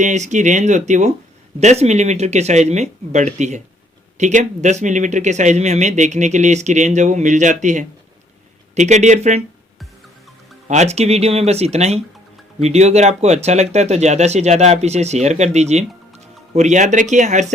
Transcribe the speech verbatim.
इसकी रेंज होती है वो दस मिलीमीटर के साइज़ में बढ़ती है। ठीक है, दस मिलीमीटर के साइज़ में हमें देखने के लिए इसकी रेंज है वो मिल जाती है। ठीक है डियर फ्रेंड, आज की वीडियो में बस इतना ही। वीडियो अगर आपको अच्छा लगता है तो ज़्यादा से ज़्यादा आप इसे शेयर कर दीजिए और याद रखिए हर